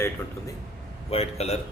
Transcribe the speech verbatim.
Light ఉంటుంది, white colour.